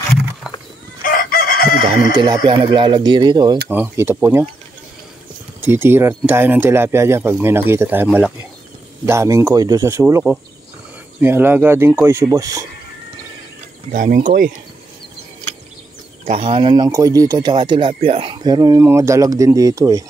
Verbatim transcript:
Daming tilapia naglalagi rito. Eh. Oh, kita po nyo. Titira tayo ng tilapia dyan pag may nakita tayo malaki. Daming koi doon sa sulok. Oh. May alaga din koi si boss. Daming koi. Tahanan ng koi dito tsaka tilapia. Pero may mga dalag din dito eh.